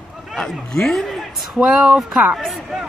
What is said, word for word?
Again? twelve cops.